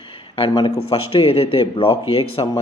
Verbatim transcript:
and మనకు first ఏదైతే black ఏకి సంబంధించి